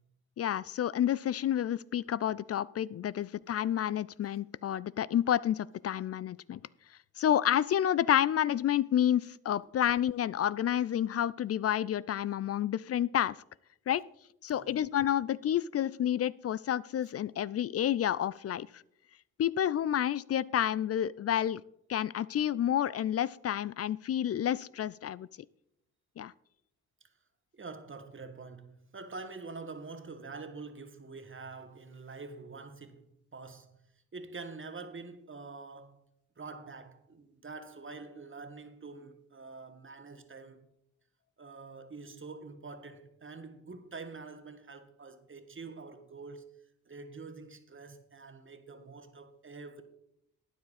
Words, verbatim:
Yeah, so in this session, we will speak about the topic that is the time management or the ti- importance of the time management. So, as you know, the time management means uh, planning and organizing how to divide your time among different tasks, right? So, it is one of the key skills needed for success in every area of life. People who manage their time will well can achieve more in less time and feel less stressed, I would say. Yeah. Yeah, that's a great point. Uh, time is one of the most valuable gifts we have in life. Once it passes, it can never be uh, brought back. That's why learning to uh, manage time uh, is so important. And good time management help us achieve our goals, reducing stress, and make the most of every